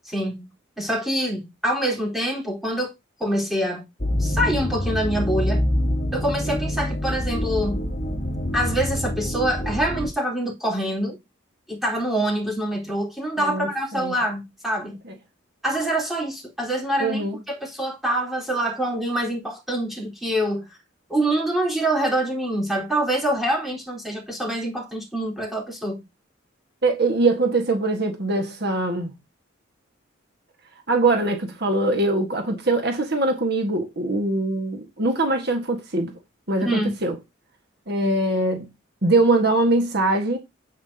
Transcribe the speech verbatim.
sim. É só que, ao mesmo tempo, quando eu comecei a sair um pouquinho da minha bolha, eu comecei a pensar que, por exemplo, às vezes essa pessoa realmente estava vindo correndo e estava no ônibus, no metrô, que não dava para pegar o celular, sabe? É. Às vezes era só isso. Às vezes não era uhum. nem porque a pessoa estava, sei lá, com alguém mais importante do que eu. O mundo não gira ao redor de mim, sabe? Talvez eu realmente não seja a pessoa mais importante do mundo para aquela pessoa. E, e aconteceu, por exemplo, dessa... Agora, né, que tu falou, eu... aconteceu essa semana comigo, o... nunca mais tinha acontecido, mas hum. aconteceu. É... De eu mandar uma mensagem